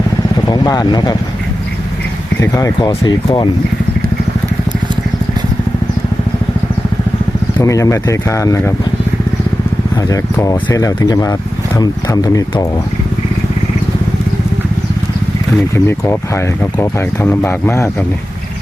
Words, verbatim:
เจ้าของบ้านเนาะครับที่เขาให้คอสี่ก้อนตรงนี้ยังไม่เทคานนะครับอาจจะก่อเสร็จแล้วถึงจะมาทำทำตรงนี้ต่อตรงนี้จะมีกอไผ่ครับกอไผ่ทำลำบากมากครับนี่